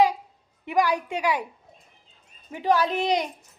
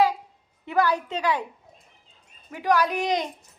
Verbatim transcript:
किंवा ऐकते काय? मिठू आली.